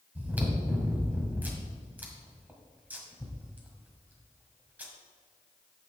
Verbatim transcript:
(no speech)